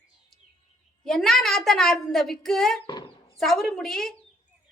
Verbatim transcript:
என்ன நாத்தனார் இந்த விக்கு சவுரி முடி